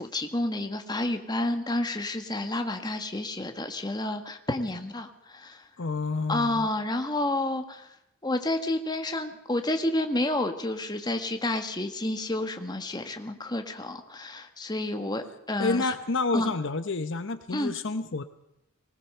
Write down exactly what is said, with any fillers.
我提供的一个法语班，当时是在拉瓦大学学的，学了半年吧。哦。啊，然后我在这边上我在这边没有就是再去大学进修什么选什么课程，所以我哎，呃，那那我想嗯。了解一下，那平时嗯。生活